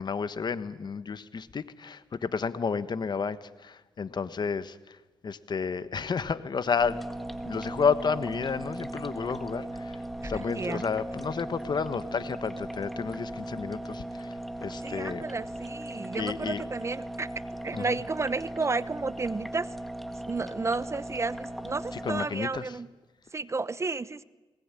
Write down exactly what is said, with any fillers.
una U S B, en un U S B stick, porque pesan como veinte megabytes. Entonces, este, o sea, los he jugado toda mi vida, ¿no? Siempre los vuelvo a jugar. Está muy, yeah. O sea, pues, no sé, por pura nostalgia para entretenerte unos diez, quince minutos. Este, sí, ándale, sí. Yo y, me acuerdo y, que también, ahí como en México hay como tienditas, no, no sé si has visto, no sé sí, si todavía, obviamente. Sí, co sí, sí.